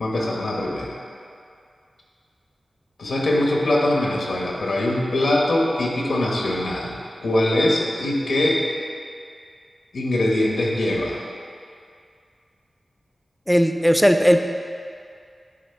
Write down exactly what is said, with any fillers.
Voy a empezar con la primera. Tú sabes que hay muchos platos en Venezuela, pero hay un plato típico nacional. ¿Cuál es y qué ingredientes lleva? El, o sea, el, el,